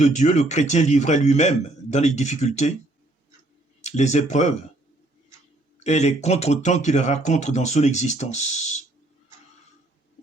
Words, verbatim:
de Dieu, le chrétien livré lui-même dans les difficultés, les épreuves et les contretemps qu'il rencontre dans son existence.